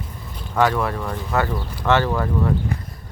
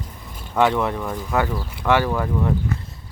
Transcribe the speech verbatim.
ਆ ਜਾਓ ਆ ਜਾਓ ਆ ਜਾਓ ਆ ਜਾਓ ਆ ਜਾਓ ਆ ਜਾਓ